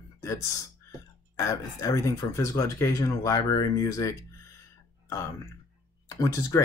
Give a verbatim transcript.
it's, it's everything from physical education, library, music, um, which is great.